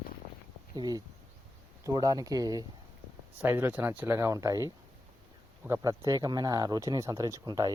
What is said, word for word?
ఇవి చూడడానికి సైజులో చాలా చిన్నగా ఉంటాయి. ఒక ప్రత్యేకమైన రుచిని సంతరించుకుంటాయి.